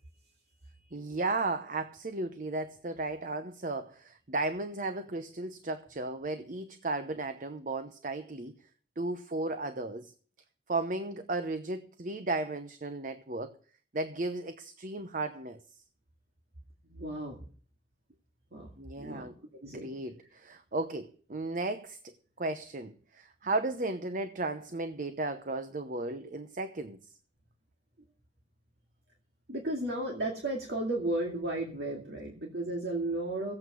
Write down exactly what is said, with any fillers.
Yeah, absolutely. That's the right answer. Diamonds have a crystal structure where each carbon atom bonds tightly to four others, forming a rigid three dimensional network that gives extreme hardness. Wow. Wow. Yeah, Yeah, amazing. great. Okay, next question. How does the internet transmit data across the world in seconds? Because now that's why it's called the World Wide Web, right? Because there's a lot of